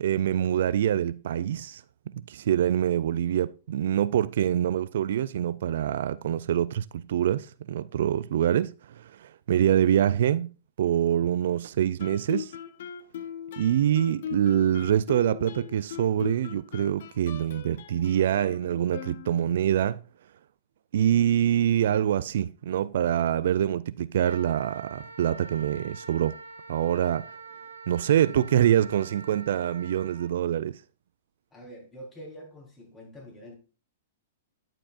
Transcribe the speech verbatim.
eh, me mudaría del país. Quisiera irme de Bolivia, no porque no me guste Bolivia, sino para conocer otras culturas en otros lugares. Me iría de viaje por unos seis meses y el resto de la plata que sobre yo creo que lo invertiría en alguna criptomoneda y algo así, ¿no? Para ver de multiplicar la plata que me sobró. Ahora, no sé, ¿tú qué harías con cincuenta millones de dólares? A ver, yo qué haría con cincuenta millones